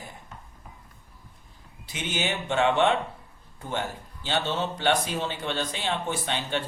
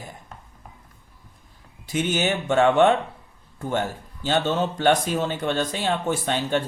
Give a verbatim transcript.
है। थ्री ए बराबर ट्वेल्व, यहाँ दोनों प्लस ही होने की वजह से यहाँ कोई साइन का